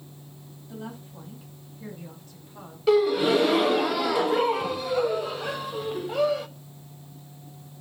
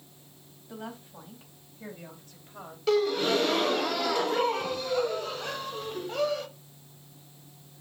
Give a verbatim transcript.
The left flank, here the officer paused.